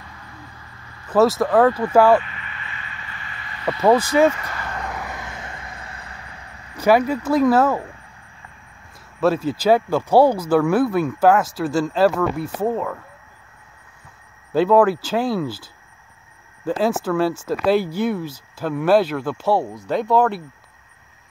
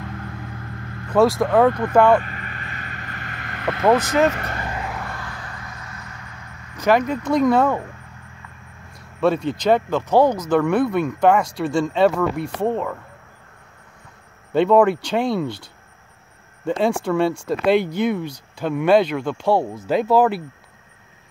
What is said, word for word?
close to Earth without a pole shift? Technically, no. But if you check the poles, they're moving faster than ever before. They've already changed the instruments that they use to measure the poles. They've already